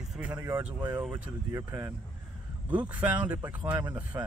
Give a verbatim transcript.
three hundred yards away over to the deer pen. Luke found it by climbing the fence.